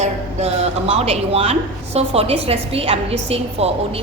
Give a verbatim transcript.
the amount that you want. So for this recipe, I'm using for only